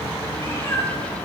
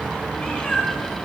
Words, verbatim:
(no speech)